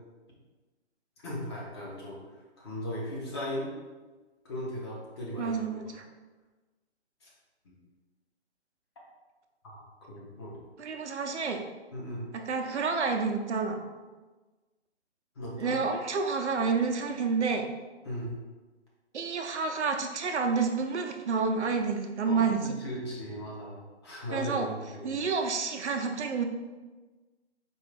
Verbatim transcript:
뭔가 약간 좀 감정에 휩싸인 그런 대답들이 많이 맞아, 나오는 것 맞아. 같아요. 음. 아 그럼 어. 그리고 사실 음음. 약간 그런 아이들 있잖아. 어떤? 내가 엄청 화가 나 있는 상태인데 음. 이 화가 주체가 안 돼서 눈물부터 나오는 아이들이 있단 어 말이지. 그치, 그치. 맞아. 맞아요. 그래서 그런 게. 이유 없이 그냥 갑자기 울